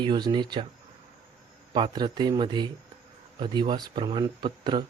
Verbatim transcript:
योजनेच्या पात्रतेमध्ये अधिवास प्रमाणपत्र